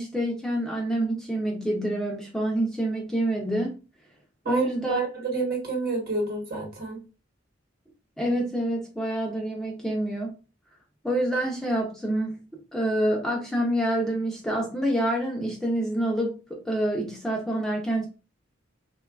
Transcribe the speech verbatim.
İşteyken annem hiç yemek yedirememiş falan, hiç yemek yemedi. O Aynen, yüzden bayağıdır yemek yemiyor diyordun zaten. evet evet bayağıdır yemek yemiyor. O yüzden şey yaptım. e, akşam geldim işte, aslında yarın işten izin alıp e, iki saat falan erken